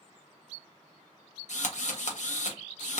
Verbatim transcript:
(no speech)